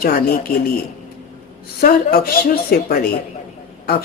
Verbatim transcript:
जाने के लिए। सर अक्षर से परे